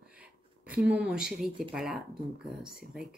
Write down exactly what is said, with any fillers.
Primo, mon chéri, t'es pas là, donc euh, c'est vrai